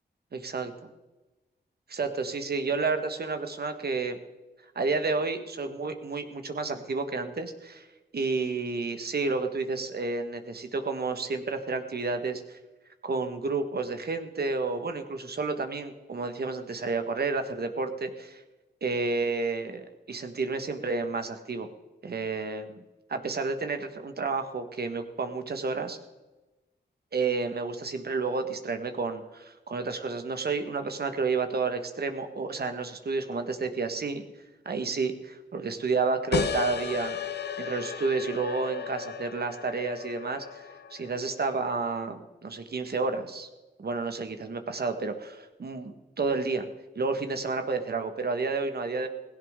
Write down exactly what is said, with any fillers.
Exacto. Exacto, sí, sí. Yo la verdad soy una persona que a día de hoy soy muy, muy, mucho más activo que antes. Y sí, lo que tú dices, eh, necesito como siempre hacer actividades con grupos de gente o bueno, incluso solo también, como decíamos antes, salir a correr, hacer deporte eh, y sentirme siempre más activo. Eh, a pesar de tener un trabajo que me ocupa muchas horas, eh, me gusta siempre luego distraerme con, con otras cosas. No soy una persona que lo lleva todo al extremo, o, o sea, en los estudios, como antes te decía, sí, ahí sí, porque estudiaba creo cada día entre los estudios y luego en casa hacer las tareas y demás, pues quizás estaba, no sé, quince horas. Bueno, no sé, quizás me he pasado, pero mm, todo el día. Y luego el fin de semana puede hacer algo, pero a día de hoy no, a día de